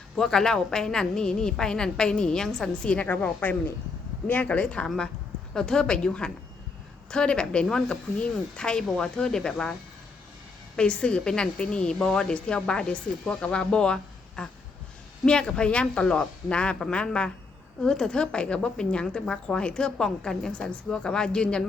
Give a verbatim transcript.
พวกกับเล่าไปนั่นนี่นี่ไปนั่นไปนี่ยังสันซีนะก็บอกไปมันนี่เมียก็เลยถามว่าเราเธอไปยูหันเธอได้แบบเด่นวันกับผู้หญิงไทยบอเธอได้แบบว่าไปสื่อไปนั่นไปนี่บอเดี๋ยวเที่ยวบาร์เดี๋ยวสื่อพวกกับว่าบออ่ะเมียกับพยายามตลอดนะประมาณว่าเออแต่เธอไปกับว่าเป็นยังแต่ว่าขอให้เธอป้องกันยังสันซีพวกกับว่ายืนยัน